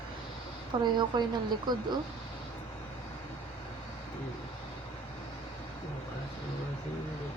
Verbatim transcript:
Pareho kayo ng likod, oh. Hmm. Makalas naman sila.